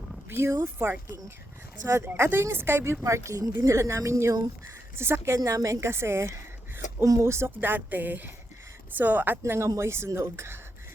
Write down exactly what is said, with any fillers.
View Parking. So, ito yung Skyview Parking. Dinala namin yung sasakyan namin kasi umusok dati. So, at nangamoy sunog.